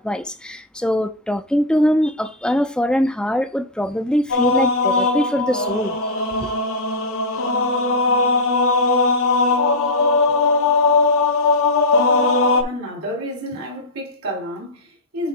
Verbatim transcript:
twice. So talking to him uh, uh, for an hour would probably feel like therapy for the soul. Another reason I would pick Kalam is